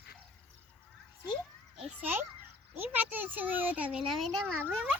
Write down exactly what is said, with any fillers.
See? It's like, ini patut suruh tapi nama dia apa?